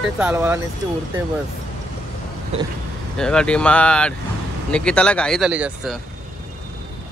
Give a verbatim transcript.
ते चालवायला नुसती उरते बस. डीमार्ट निकिताला घाई झाली जास्त.